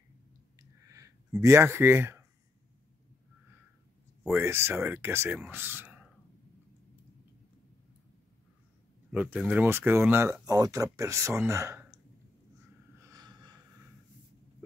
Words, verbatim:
viaje, pues a ver qué hacemos. Lo tendremos que donar a otra persona.